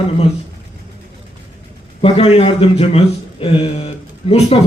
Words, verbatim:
Bakan yardımcımız Mustafa